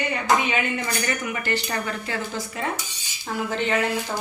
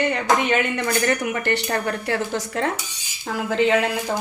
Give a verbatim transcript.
ಬರೀ ಎಳ್ಳಿಂದ ಮಾಡಿದರೆ ತುಂಬ ಟೇಸ್ಟಾಗಿ ಬರುತ್ತೆ. ಅದಕ್ಕೋಸ್ಕರ ನಾನು ಬರೀ ಎಳ್ಳನ್ನು ತಗೊಂಡು